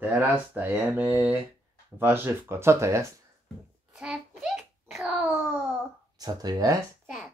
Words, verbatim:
Teraz dajemy warzywko. Co to jest? Warzywko. Co to jest?